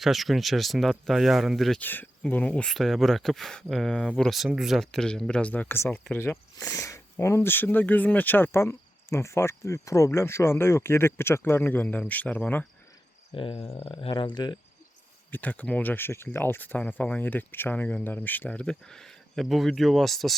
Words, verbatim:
Kaç gün içerisinde, hatta yarın direkt bunu ustaya bırakıp e, burasını düzelttireceğim. Biraz daha kısalttıracağım. Onun dışında gözüme çarpan farklı bir problem şu anda yok. Yedek bıçaklarını göndermişler bana. E, herhalde bir takım olacak şekilde altı tane falan yedek bıçağını göndermişlerdi. E, bu video vasıtasıyla